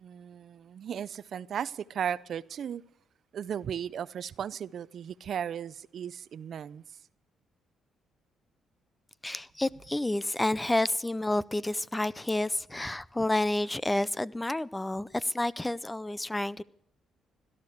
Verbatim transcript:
Mm, he is a fantastic character too. The weight of responsibility he carries is immense. It is, and his humility despite his lineage is admirable. It's like he's always trying to